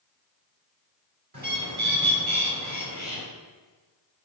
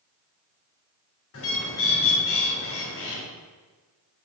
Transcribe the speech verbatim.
(no speech)